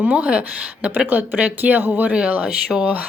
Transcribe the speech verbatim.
Вимоги, наприклад, про які я говорила, що